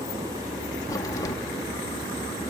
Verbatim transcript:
(no speech)